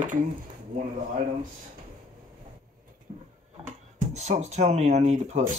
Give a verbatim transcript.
One of the items. Something's telling me I need to put